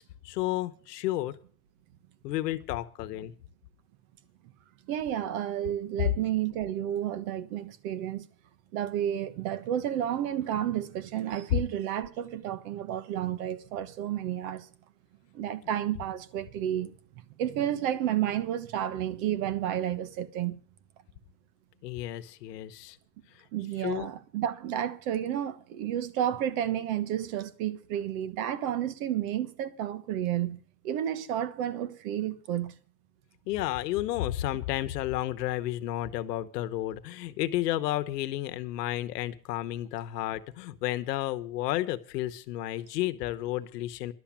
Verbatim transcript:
So, sure, we will talk again. Yeah, yeah. Uh, let me tell you uh, like my experience. The way that was a long and calm discussion. I feel relaxed after talking about long drives for so many hours. That time passed quickly. It feels like my mind was traveling even while I was sitting. Yes, yes. So, Yeah, that, that uh, you know, you stop pretending and just uh, speak freely. That honesty makes the talk real. Even a short one would feel good. yeah, you know, sometimes a long drive is not about the road. It is about healing and mind and calming the heart. When the world feels noisy, the road listen